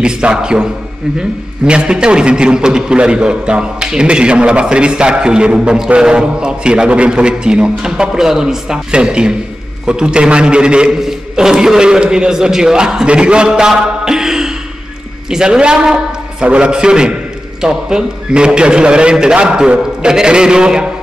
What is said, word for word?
pistacchio. Mm-hmm. Mi aspettavo di sentire un po' di più la ricotta, sì. E invece diciamo la pasta di pistacchio gli ruba un po', un po'. Sì, la copre un pochettino. È un po' protagonista. Senti, con tutte le mani di de... oh, io voglio il video sto di ricotta. Ci salutiamo. Sta colazione top, mi è piaciuta veramente tanto e credo